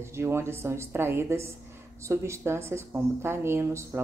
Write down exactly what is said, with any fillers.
de onde são extraídas substâncias como taninos,